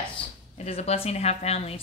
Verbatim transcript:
Yes, it is a blessing to have family.